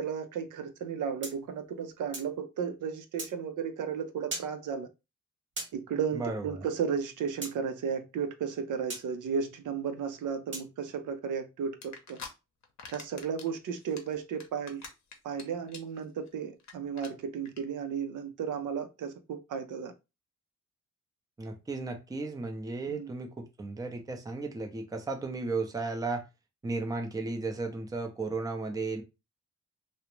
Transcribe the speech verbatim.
त्याला काही खर्च नाही लावला. दुकानातूनच काढलं. फक्त रजिस्ट्रेशन वगैरे करायला थोडा त्रास झाला. इकडं-तिकडून बरोबर. कसं रजिस्ट्रेशन करायचं, ॲक्टिव्हेट कसं करायचं, जी-एस-टी नंबर नसला तर मग कशाप्रकारे ॲक्टिव्हेट करतो. ह्या सगळ्या गोष्टी स्टेप बाय स्टेप पाह पाहिल्या आणि मग नंतर ते आम्ही मार्केटिंग केली आणि नंतर आम्हाला त्याचा खूप फायदा झाला. नक्कीच, नक्कीच. म्हणजे हं, तुम्ही खूप सुंदररीत्या सांगितलं, की कसा तुम्ही व्यवसायाला निर्माण केली. जसं तुमचं कोरोनामध्ये